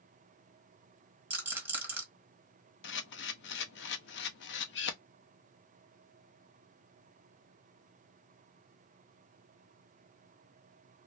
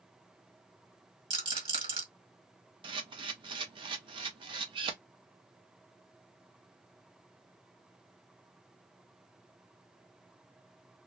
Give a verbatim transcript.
(no speech)